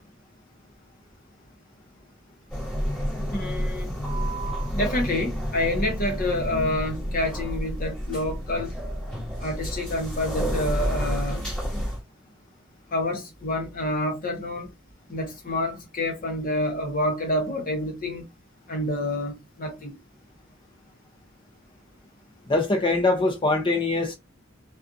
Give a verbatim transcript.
Mm, definitely, I ended that uh, uh, catching with that local artistic and for that uh, hours one uh, afternoon in that small cave and uh, walked about everything and uh, nothing. That's the kind of spontaneous